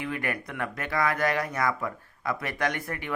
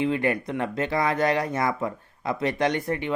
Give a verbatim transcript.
Dividend, तो नब्बे कहाँ आ जाएगा यहाँ पर। अब पैंतालीस से डिवाइड